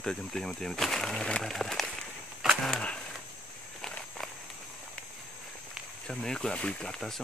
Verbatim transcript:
Bentar, bentar, bentar, bentar. Ah, dah, dah, dah, dah. Ah. Macam mana aku nak pergi ke atas?